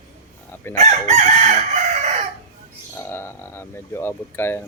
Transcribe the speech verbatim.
uh, pinapaubos na. Uh, medyo abot kaya